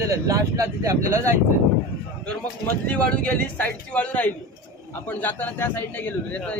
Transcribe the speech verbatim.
लास्टला तिथे आपल्याला जायचं. तर मग मधली वाळू गेली, साईडची वाळू राहिली. आपण जाताना त्या साईडने गेलो.